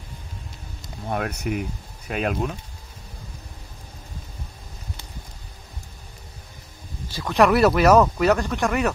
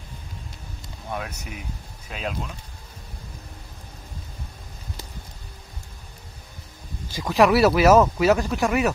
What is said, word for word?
Vamos a ver si, si hay alguno. Se escucha ruido, cuidado, cuidado que se escucha ruido.